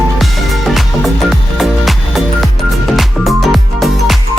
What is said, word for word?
(no speech)